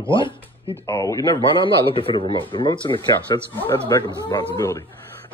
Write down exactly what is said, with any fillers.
What? Oh, never mind. I'm not looking for the remote. The remote's in the couch. That's that's Beckham's responsibility.